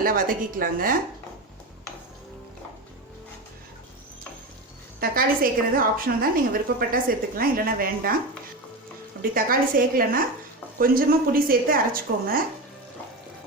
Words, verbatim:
நல்லா வதக்கிக்கலாங்க. தக்காளி சேர்க்குறது ஆப்ஷனல் தான், நீங்கள் விருப்பப்பட்டால் சேர்த்துக்கலாம், இல்லைன்னா வேண்டாம். அப்படி தக்காளி சேர்க்கலைன்னா கொஞ்சமாக புளி சேர்த்து அரைச்சிக்கோங்க.